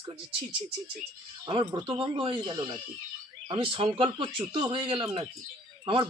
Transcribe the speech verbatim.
করছি, ছি ছি ছি ছি আমার ব্রতভঙ্গ হয়ে গেল নাকি? আমি সংকল্পচ্যুত হয়ে গেলাম নাকি? আমার